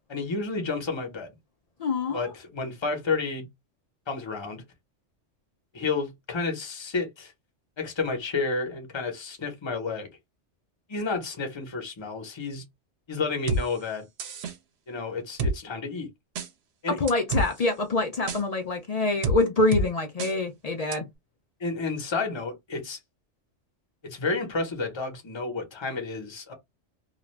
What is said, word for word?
and he usually jumps on my bed. Aww. But when five thirty comes around, he'll kind of sit next to my chair and kind of sniff my leg. He's not sniffing for smells. He's he's letting me know that, you know, it's it's time to eat. And a polite tap. Yep, a polite tap on the leg, like, hey, with breathing, like, hey, hey, Dad. And, and side note, it's it's very impressive that dogs know what time it is